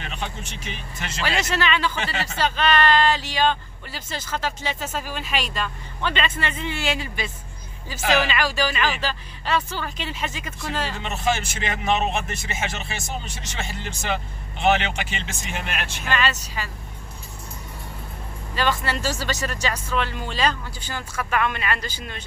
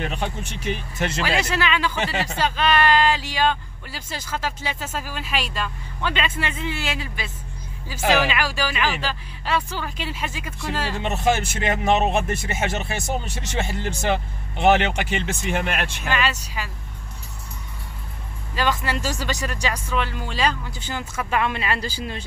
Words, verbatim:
راه كلشي كيترجم. وعلاش انا غناخذ اللبسه غاليه واللبسه خاطر ثلاثه صافي ونحيدها، وبالعكس نازل لي نلبس لبسه آه. ونعاودها ونعاودها. راه الصور كاين الحاجه كتكون دابا رخا نشري هذا النهار وغدا نشري حاجه رخيصه وما نشريش واحد اللبسه غاليه وبقى كيلبس فيها ما عادش شحال ما عادش شحال. دابا خصنا ندوزو باش نرجع السروال لمولاه ونشوف شنو نتقطعو من عنده شنو